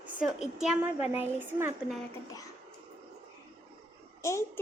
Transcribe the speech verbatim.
Så এতিয়া মই বনাই লৈছোঁ, মই আপোনালোকক দেখাম। এই